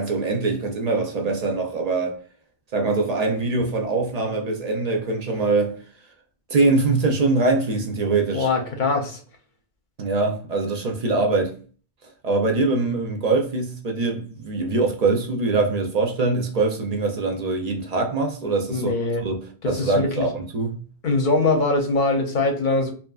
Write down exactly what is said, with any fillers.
Also unendlich, du kannst immer was verbessern noch, aber sag mal so, für ein Video von Aufnahme bis Ende können schon mal zehn, fünfzehn Stunden reinfließen, theoretisch. Boah, krass. Ja, also das ist schon viel Arbeit. Aber bei dir beim, im Golf, wie ist es bei dir? Wie, wie oft golfst du? Wie darf ich mir das vorstellen? Ist Golf so ein Ding, was du dann so jeden Tag machst? Oder ist es so, Nee, so dass das du ist sagst, ab wirklich. und zu? Im Sommer war das mal eine Zeit lang so